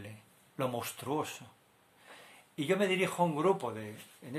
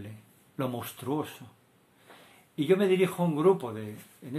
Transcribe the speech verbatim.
lo monstruoso. Y yo me dirijo a un grupo de, en